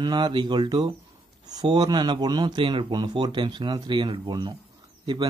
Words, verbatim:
n r equal to four னா என்ன போடணும் three hundred போடணும் four times னா three hundred போடணும் இப்போ